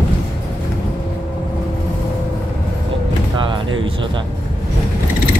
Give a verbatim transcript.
哦，大蓝猎鱼车站。